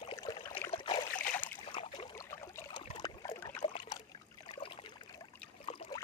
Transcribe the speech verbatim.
(no speech)